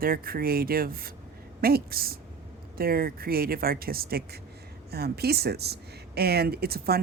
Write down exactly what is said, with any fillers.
their creative makes, their creative artistic um, pieces. And it's a fun